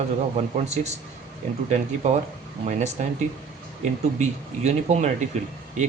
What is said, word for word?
होगा one point six into ten की power minus ninety into be uniform magnetic field, ये